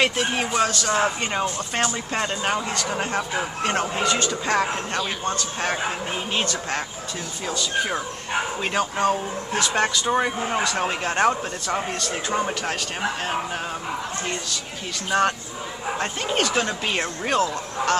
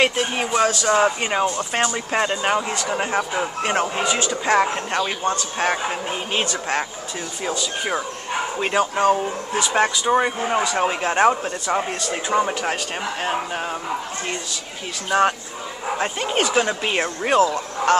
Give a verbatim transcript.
That he was, uh, you know, a family pet, and now he's going to have to, you know, he's used to pack and how he wants a pack and he needs a pack to feel secure. We don't know his backstory. Who knows how he got out, but it's obviously traumatized him, and um, he's he's not. I think he's going to be a real. Uh,